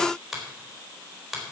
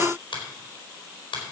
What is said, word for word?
(no speech)